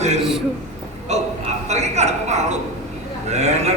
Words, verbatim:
ഓ അത്രയ്ക്ക് കടുപ്പമാണോ വേണ്ട